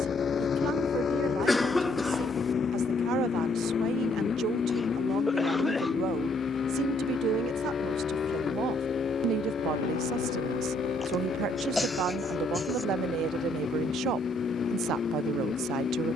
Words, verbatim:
He clung for dear life onto the seat as the caravan, swaying and jolting along the uneven road, seemed to be doing its utmost to flick him off in need of bodily sustenance. So he purchased a bun and a bottle of lemonade at a neighbouring shop and sat by the roadside to